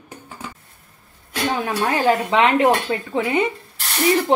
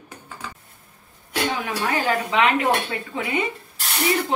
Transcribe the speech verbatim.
ఉన్నామా ఇలా బాండి ఒక పెట్టుకొని నీళ్ళు